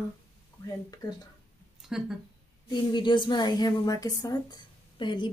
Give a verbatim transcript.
को हेल्प करना। तीन वीडियोस बनाई हैं मम्मा के साथ। पहली